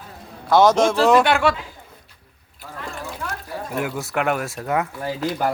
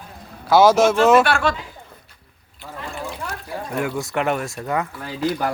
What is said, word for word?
খাওয়া দাওয়া গোস কাটা হয়েছে গা